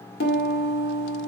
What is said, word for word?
(no speech)